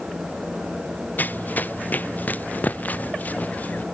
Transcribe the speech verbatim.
(no speech)